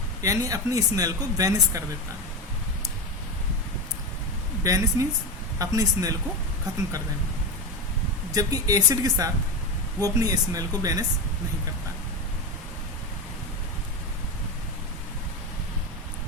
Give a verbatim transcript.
यानी अपनी स्मेल को वैनिश कर देता है। वैनिश मीन्स अपनी स्मेल को खत्म कर देना, जबकि एसिड के साथ वो अपनी स्मेल को वैनिश नहीं करता।